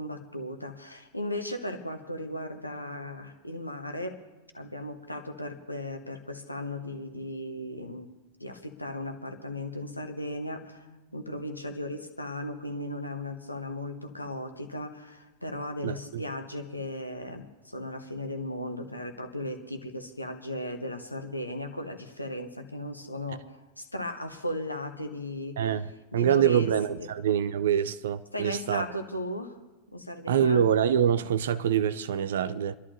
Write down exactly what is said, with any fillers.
combattuta. Invece per quanto riguarda il mare abbiamo optato per, per quest'anno di, di, di affittare un appartamento in Sardegna, in provincia di Oristano, quindi non è una zona molto caotica, però ha delle spiagge che sono la fine del mondo, cioè proprio le tipiche spiagge della Sardegna, con la differenza che non sono stra-affollate di, Eh, è un di grande problema in turisti. Sardegna questo, Sei mai l'estate. stato tu in Sardegna? Allora, io conosco un sacco di persone sarde.